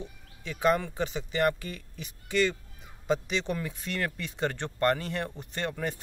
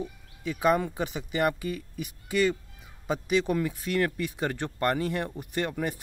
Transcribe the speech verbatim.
एक काम कर सकते हैं आपकी इसके पत्ते को मिक्सी में पीस कर जो पानी है उससे अपने